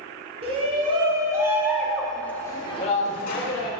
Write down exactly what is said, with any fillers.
Well,